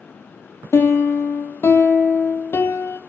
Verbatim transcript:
(no speech)